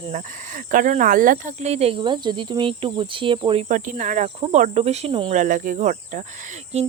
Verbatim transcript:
না, কারণ আল্লাহ থাকলেই দেখবা যদি তুমি একটু গুছিয়ে পরিপাটি না রাখো বড্ড বেশি নোংরা লাগে ঘরটা। কিন্তু